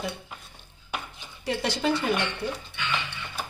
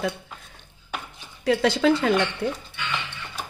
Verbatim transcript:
ते तशी पण छान लागते.